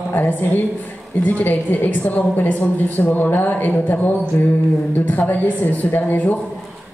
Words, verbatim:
à la série, il dit qu'il a été extrêmement reconnaissant de vivre ce moment-là et notamment de, de travailler ce, ce dernier jour